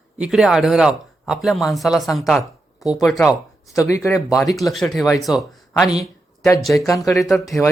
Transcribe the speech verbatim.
इकडे आढळराव आपल्या माणसाला सांगतात, पोपटराव सगळीकडे बारीक लक्ष ठेवायचं आणि त्या जयकांकडे तर ठेवायचं